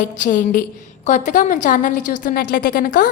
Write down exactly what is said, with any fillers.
Like చేయండి. కొత్తగా మన ఛానల్ని చూస్తున్నట్లయితే కనుక